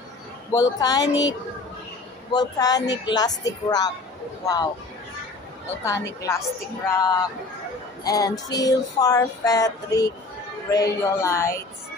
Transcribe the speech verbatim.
Volcanic, volcanic lastic rock. Wow. Volcanic lastic rock. And field far-fetched rhyolites.